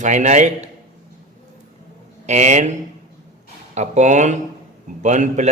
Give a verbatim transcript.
finite N upon one plus